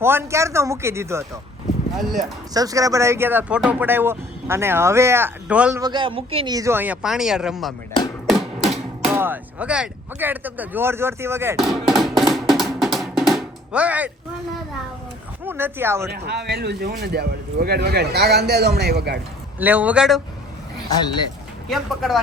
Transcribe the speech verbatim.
Phone ક્યારનો મૂકી દીધો હતો. સબસ્ક્રાઈબર આવી ગયા હતા, ફોટો પડાવ્યો અને હવે ઢોલ વગર મૂકીને જો અહીંયા પાણીયાર રમવા માંડ્યા. બસ વગાડ વગાડ, તમે તો જોર જોરથી વગાડ વગાડ. હું નથી આવડતું. હા વેલું છે, હું નથી આવડતું. વગાડ વગાડ. કાકા અંદાજ હમણાં વગાડ. લે હું વગાડું. હાલ લે. કેમ પકડવા?